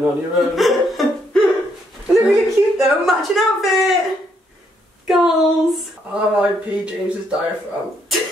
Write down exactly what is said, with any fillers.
On your own. Look really cute though, matching outfit! Goals! R I P James's diaphragm.